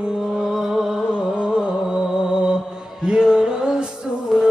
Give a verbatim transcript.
Ya Rasul